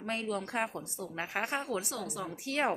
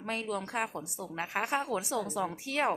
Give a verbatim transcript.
ไม่รวมค่าขนส่งนะคะค่าขนส่งสองเที่ยว